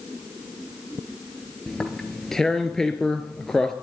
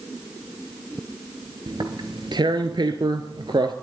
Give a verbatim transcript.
Tearing paper across